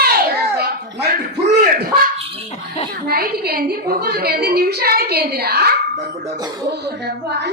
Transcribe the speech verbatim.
night full night కేంది పొగులు కేంది నిమిషానికి కేందిరా డబ్బు డబ్బు ఓ డబ్బు